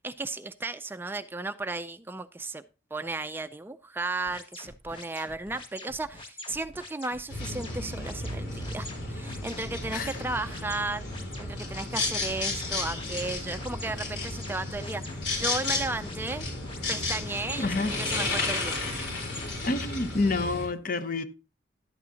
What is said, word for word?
Es que sí, está eso, ¿no? De que uno por ahí como que se pone ahí a dibujar, que se pone a ver una peli. O sea, siento que no hay suficientes horas en el día. Entre que tenés que trabajar, entre que tenés que hacer esto, aquello. Es como que de repente se te va todo el día. Yo hoy me levanté, pestañeé y sentí que se me fue todo el día. No, terrible.